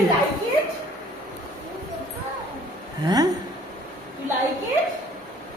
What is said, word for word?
like it? Huh? You like it?